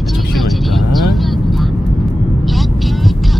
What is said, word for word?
잠시만요.